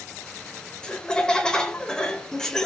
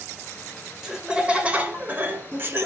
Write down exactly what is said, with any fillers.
(no speech)